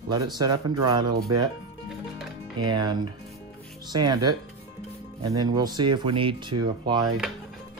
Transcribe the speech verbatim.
let it set up and dry a little bit, and sand it, and then we'll see if we need to apply